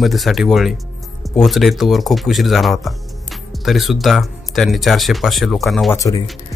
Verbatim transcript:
मदतीसाठी वळले. पोहोचले तोवर खूप उशीर झाला होता. तरी सुद्धा त्यांनी चारशे पाचशे लोकांना वाचवले.